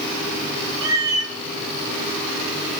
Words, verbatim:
(no speech)